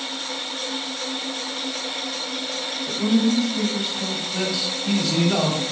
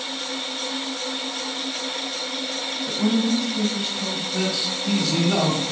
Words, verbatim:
That's easy enough.